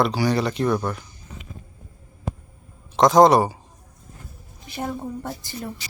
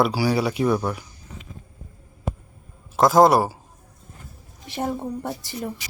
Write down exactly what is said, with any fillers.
আর ঘুমিয়ে গেল, কি ব্যাপার? কথা বলো। বিশাল ঘুম পাচ্ছিল।